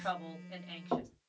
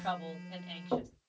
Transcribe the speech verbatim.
troubled and anxious.